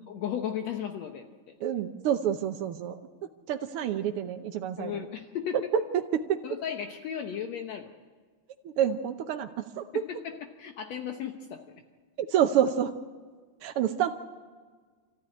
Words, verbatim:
ご報告いたしますのでって。うん、そうそうそうそうそう。ちゃんとサイン入れてね、一番最後に。うん、そのサインが聞くように有名になるの。うん、本当かな。アテンドしましたって。そうそうそう。あのスタンプ